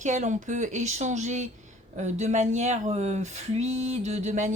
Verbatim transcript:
on peut échanger euh, de manière euh, fluide, de manière